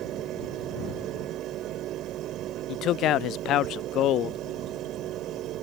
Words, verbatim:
He took out his pouch of gold.